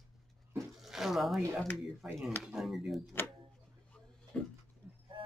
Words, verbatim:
I don't know how you ever your fight energy's on your dudes.